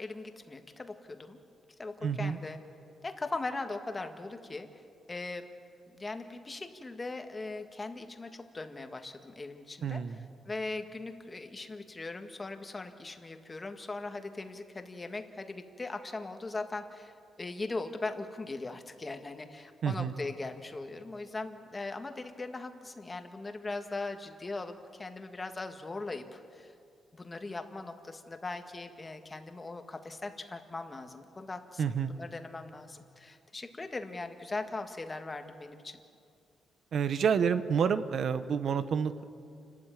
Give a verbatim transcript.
elim gitmiyor. Kitap okuyordum. Kitap Hı hı. okurken de ya kafam herhâlde o kadar dolu ki, eee, yani bir bir şekilde, eee, kendi içime çok dönmeye başladım evin içinde Hımm. ve günlük, eee, işimi bitiriyorum. Sonra bir sonraki işimi yapıyorum. Sonra hadi temizlik, hadi yemek, hadi bitti. Akşam oldu zaten, eee, yedi oldu. Ben uykum geliyor artık yani, hani, Hı o hı. noktaya gelmiş oluyorum. O yüzden, eee, ama dediklerinde haklısın. Yani bunları biraz daha ciddiye alıp kendimi biraz daha zorlayıp bunları yapma noktasında belki, eee, kendimi o kafesten çıkartmam lazım. Bu konuda Hı haklısın. hı. Bunları denemem lazım. Teşekkür ederim, yani güzel tavsiyeler verdin benim için. Eee, rica ederim. Umarım, eee, bu monotonluk